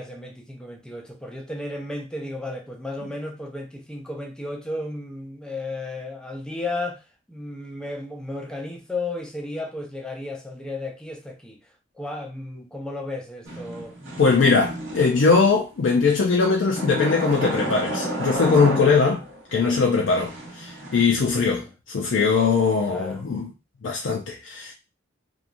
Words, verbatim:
en veinticinco veintiocho, por yo tener en mente, digo, vale, pues más o menos pues veinticinco veintiocho eh, al día me, me organizo y sería, pues llegaría, saldría de aquí hasta aquí. ¿Cómo lo ves esto? Pues mira, eh, yo veintiocho kilómetros depende cómo te prepares. Yo fui con un colega que no se lo preparó y sufrió, sufrió claro. bastante.